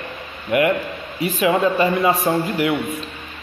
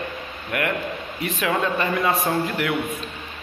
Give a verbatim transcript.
né? Isso é uma determinação de Deus.